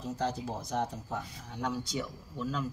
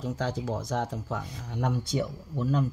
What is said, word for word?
chúng ta chỉ bỏ ra tầm khoảng năm triệu bốn năm